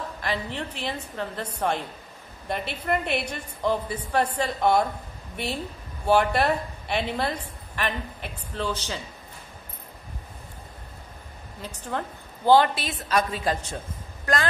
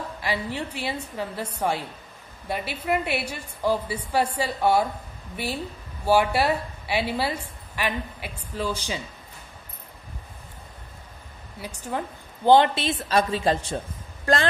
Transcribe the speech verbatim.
and nutrients from the soil. The different agents of dispersal are wind, water, animals and explosion. Next one, what is agriculture? Plant